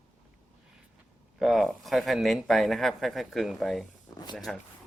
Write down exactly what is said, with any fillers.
ก็ค่อยๆเน้นไปนะครับค่อยๆกลึงไปนะครับ